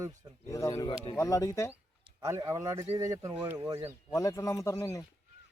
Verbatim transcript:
వాళ్ళు అడిగితే వాళ్ళు అడిగితే ఇదే చెప్తాను ఓజన్. వాళ్ళు ఎట్లా నమ్ముతారు నిన్ను?